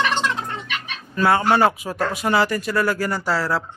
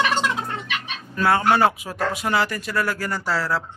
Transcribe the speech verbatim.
Mga kamanok, so tapos na natin sila lagyan ng tie wrap.